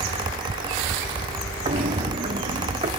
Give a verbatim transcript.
(no speech)